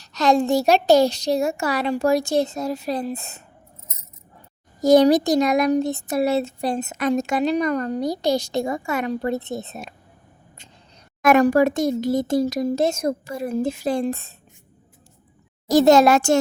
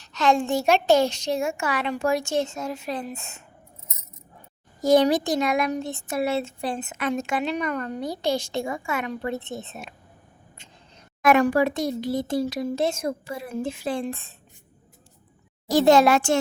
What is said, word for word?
హెల్తీగా టేస్టీగా కారం పొడి చేశారు ఫ్రెండ్స్. ఏమీ తినాలనిపిస్తలేదు ఫ్రెండ్స్, అందుకని మా మమ్మీ టేస్టీగా కారం పొడి చేశారు. కారం పొడితో ఇడ్లీ తింటుంటే సూపర్ ఉంది ఫ్రెండ్స్. ఇది ఎలా చే